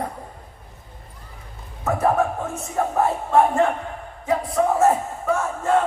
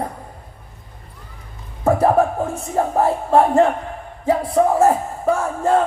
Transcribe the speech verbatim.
Pejabat polisi yang baik banyak, yang soleh banyak.